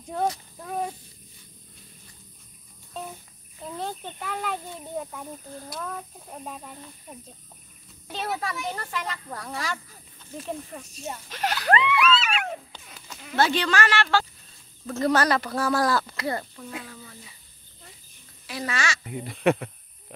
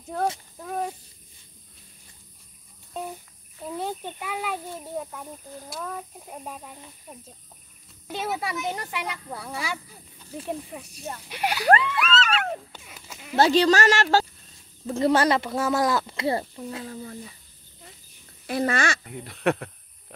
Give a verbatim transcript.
Terus ini kita lagi di hutan pinus, terus udaranya sejuk. Di hutan pinus enak banget, bikin fresh ya. Bagaimana bang? Bagaimana pengalaman pengalamannya? Enak.